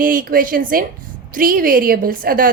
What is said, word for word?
equations in three variables.